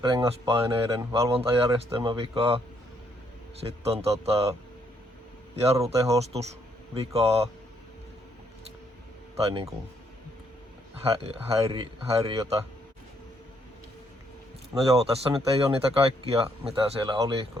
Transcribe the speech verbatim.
rengaspaineiden valvontajärjestelmän vikaa. Sitten on tota, jarrutehostus vikaa. Tai niinku hä häiri häiriötä. No joo, tässä nyt ei ole niitä kaikkia mitä siellä oli,